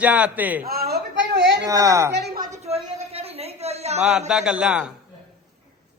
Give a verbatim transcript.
ਜਾਂ ਤੇ ਆਹੋ ਵੀ ਪਹਿਲਾਂ ਇਹ ਨਹੀਂ ਪਤਾ ਕਿਹੜੀ ਮੱਝ ਚੋਈ ਹੈ ਤੇ ਕਿਹੜੀ ਨਹੀਂ ਚੋਈ ਆ ਮਾਰਦਾ ਗੱਲਾਂ